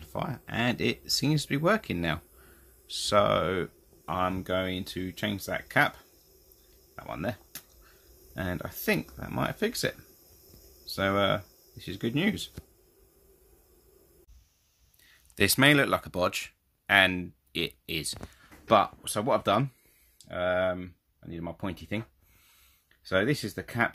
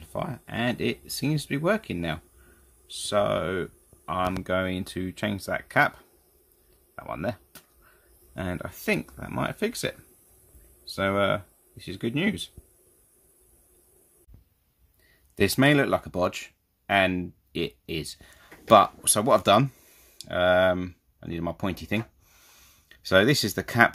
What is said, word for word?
fire, and it seems to be working now. So I'm going to change that cap, that one there, and I think that might fix it. So uh, this is good news. This may look like a bodge, and it is. But so what I've done, um, I needed my pointy thing. So this is the cap